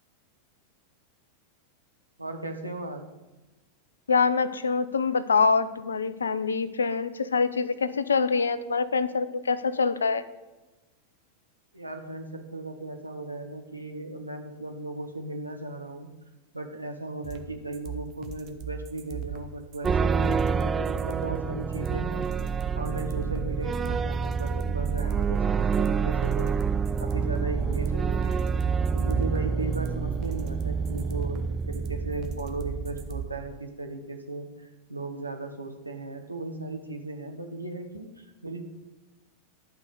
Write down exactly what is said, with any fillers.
और कैसे हो आप? यार मैं अच्छी हूँ। तुम बताओ, तुम्हारी फैमिली फ्रेंड्स ये सारी चीजें कैसे चल रही हैं? तुम्हारा फ्रेंड सर्कल कैसा चल रहा है? यार फ्रेंड सर्कल का तो ऐसा हो रहा है ना कि मैं मतलब लोगों से मिलना चाह रहा हूँ। बट ऐसा हो रहा है कि कई लोगों को मैं रिक्वेस्ट भी भेज रहा हूँ, बट वो एक्सेप्ट नहीं कर रहे हैं। और ये सारी चीज़ें मुझे ऑनलाइन सोशल मीडिया पे मैसेज करने पर मैसेज करने पर मतलब काफ़ी ज़्यादा इरिटेट हो रही है। क्योंकि भाई कई बार समझ में नहीं आता कि उनको किस कैसे फॉलो रिक्वेस्ट होता है, किस तरीके से लोग ज़्यादा सोचते हैं, तो वही सारी चीज़ें हैं। बट ये है कि मेरी